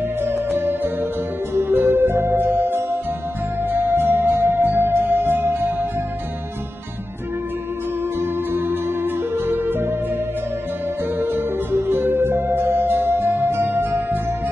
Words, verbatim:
(no speech)